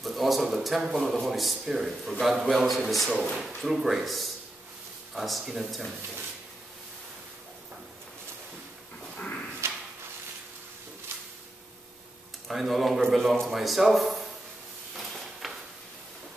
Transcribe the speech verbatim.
but also the temple of the Holy Spirit, for God dwells in the soul through grace as in a temple. I no longer belong to myself,